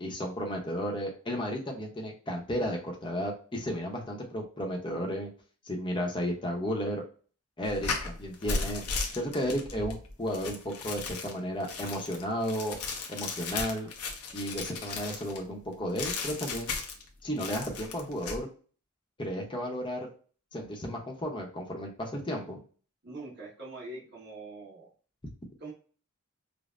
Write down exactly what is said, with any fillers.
y son prometedores. El Madrid también tiene cantera de corta edad y se miran bastante pro- prometedores. Si miras, ahí está Guller, Edric también tiene. Siento que Edric es un jugador un poco de cierta manera emocionado, emocional, y de cierta manera eso lo vuelve un poco débil, pero también si no le das tiempo al jugador, ¿crees que va a lograr sentirse más conforme conforme pasa el tiempo? Nunca, es como, y como, como